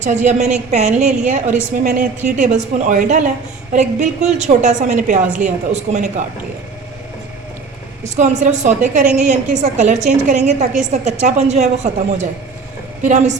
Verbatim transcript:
अच्छा जी, अब मैंने एक पैन ले लिया है और इसमें मैंने थ्री टेबलस्पून ऑयल डाला है और एक बिल्कुल छोटा सा मैंने प्याज लिया था, उसको मैंने काट लिया। इसको हम सिर्फ सौते करेंगे, यानी कि इसका कलर चेंज करेंगे ताकि इसका कच्चापन जो है वो ख़त्म हो जाए। फिर हम इस